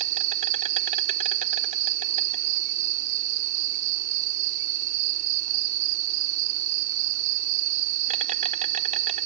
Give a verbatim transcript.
(no speech)